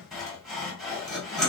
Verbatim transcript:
(no speech)